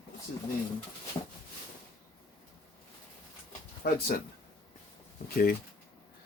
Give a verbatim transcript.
What's his name? Hudson. Okay.